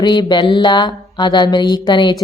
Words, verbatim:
ಬೆಲ್ಲ, ಅದಾದಮೇಲೆ ಈಗ ತಾನೇ